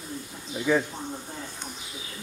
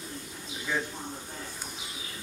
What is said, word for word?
Very good.